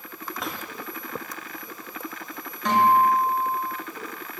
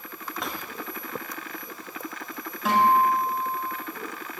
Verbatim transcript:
(no speech)